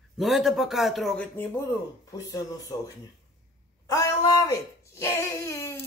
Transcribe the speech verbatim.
Но это пока я трогать не буду, пусть оно сохнет. I love it! Yay!